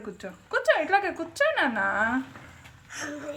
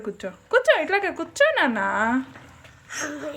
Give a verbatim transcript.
కూర్చో కూర్చో ఇట్లాగే కూర్చో నాన్న